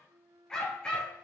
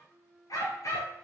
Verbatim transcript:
(no speech)